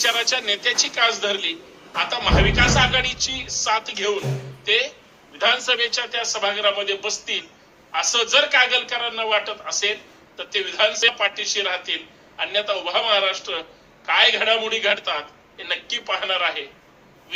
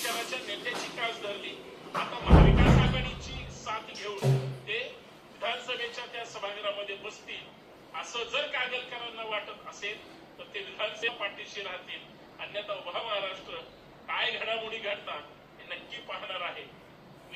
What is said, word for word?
पक्षाच्या नेत्याची कास धरली. आता महाविकास आघाडीची साथ घेऊन ते विधानसभेच्या त्या सभागृहामध्ये बसतील असं जर कागलकरांना वाटत असेल तर ते विधानसभा पाठीशी राहतील. अन्यथा उभा महाराष्ट्र काय घडामोडी घडतात हे नक्की पाहणार आहे.